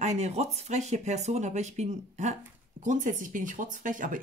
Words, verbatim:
eine rotzfreche Person, aber ich bin, ja, grundsätzlich bin ich rotzfrech, aber